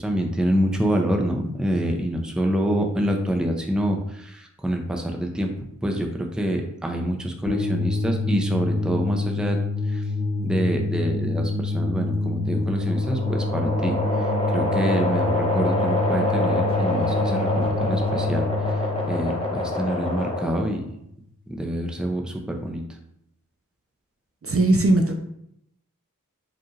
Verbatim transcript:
también tienen mucho valor, ¿no? Eh, y no solo en la actualidad, sino con el pasar del tiempo, pues yo creo que hay muchos coleccionistas y sobre todo más allá de, de- de las personas, bueno, como te digo, coleccionistas, pues para ti, creo que el mejor recuerdo que uno puede tener, y más ese recuerdo tan especial, eh, lo puedes tener enmarcado y debe verse bu- súper bonito. Sí, sí, me, to-